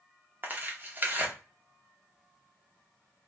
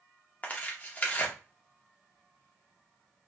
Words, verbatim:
(no speech)